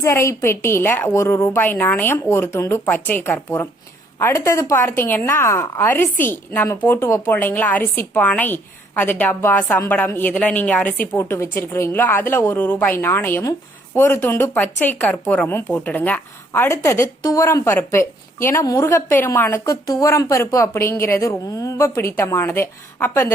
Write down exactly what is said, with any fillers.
அஞ்சரை பெட்டியில ஒரு ரூபாய் நாணயம், ஒரு துண்டு பச்சை கற்பூரம். அடுத்தது பார்த்தீங்கன்னா அரிசி நம்ம போட்டு வைப்போம் இல்லைங்களா, அரிசி பானை, அது டப்பா சம்படம் எதுல நீங்க அரிசி போட்டு வச்சிருக்கிறீங்களோ அதுல ஒரு ரூபாய் நாணயமும் ஒரு துண்டு பச்சை கற்பூரமும் போட்டுடுங்க. அடுத்தது துவரம் பருப்பு. ஏன்னா முருகப்பெருமானுக்கு துவரம் பருப்பு அப்படிங்கிறது ரொம்ப பிடித்தமானது. அப்ப இந்த